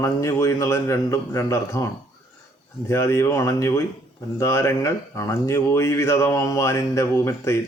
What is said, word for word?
അണഞ്ഞുപോയി എന്നുള്ളതിന് രണ്ടും രണ്ടർത്ഥമാണ്. സന്ധ്യാദീപം അണഞ്ഞുപോയി, പൊൻതാരങ്ങൾ അണഞ്ഞുപോയി വിതതമാം വാനിൻ്റെ ഭൂമിത്തയിൽ.